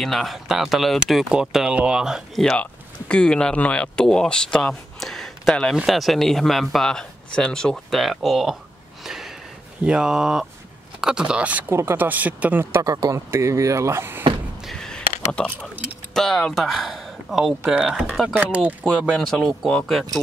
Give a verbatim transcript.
Täältä löytyy koteloa ja kyynärnoja tuosta. Täällä ei mitään sen ihmeempää sen suhteen oo. Ja katsotaan, kurkataan sitten nyt takakonttiin vielä. Otan täältä aukeaa takaluukku ja bensaluukku aukeaa